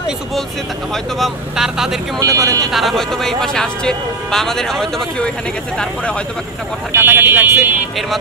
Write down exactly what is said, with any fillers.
কিছু বলছে হয়তোবা তারা তাদেরকে মনে করেন যে তারা হয়তোবা এই পাশে আসছে বা আমাদের হয়তোবা কেউ এখানে গেছে, তারপরে হয়তোবা একটা কথার কাটাকাটি লাগছে, এর